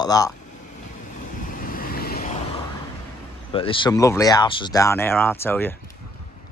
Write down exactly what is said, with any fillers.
like that. But there's some lovely houses down here, I'll tell you.